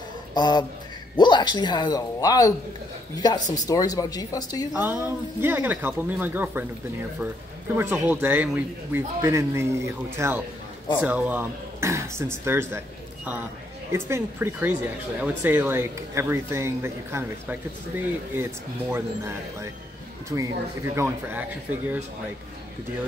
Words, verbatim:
Uh, Will actually has a lot of... You got some stories about G-Fest, do you? Um, yeah, I got a couple. Me and my girlfriend have been here for pretty much the whole day, and we, we've been in the hotel oh. so um, since Thursday. Uh, it's been pretty crazy, actually. I would say, like, everything that you kind of expect it to be, it's more than that. Like, between, if you're going for action figures, like, the dealer